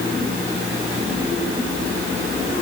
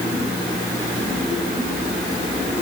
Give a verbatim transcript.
(no speech)